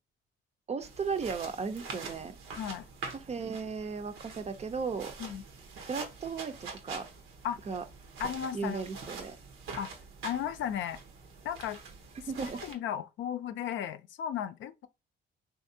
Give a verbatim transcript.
オーストラリアはあれですよね、はい、カフェはカフェだけど、うん、フラットホワイトとかが有名ですよね。あ、ありましたね。なんかスペインが豊富で、そうなんで、